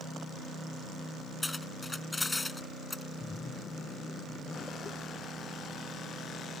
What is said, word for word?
(no speech)